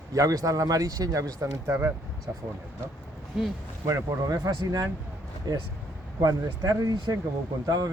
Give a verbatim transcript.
Ja avui estan en la marixa i ja avui estan en terra s'afonen, no? Mm. Bueno, pues el més fascinant és quan les terres ixen, com ho contava